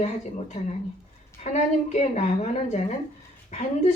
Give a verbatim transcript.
하지 못하나니 하나님께 나아가는 자는 반드시